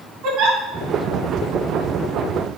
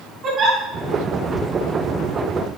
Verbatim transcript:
(no speech)